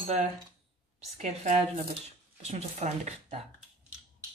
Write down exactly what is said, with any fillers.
بسكرفال ولا باش باش نتوفر عندك في الدار.